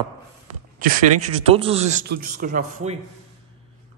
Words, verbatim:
Diferente de todos os estúdios que eu já fui,